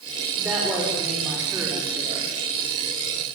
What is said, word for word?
That wasn't in my shirt up there.